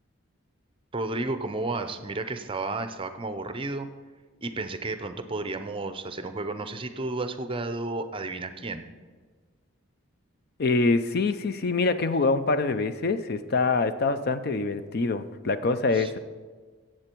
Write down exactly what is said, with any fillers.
Rodrigo, ¿cómo vas? Mira que estaba, estaba como aburrido y pensé que de pronto podríamos hacer un juego. No sé si tú has jugado Adivina quién. Eh, sí, sí, sí, mira que he jugado un par de veces, está, está bastante divertido. La cosa es,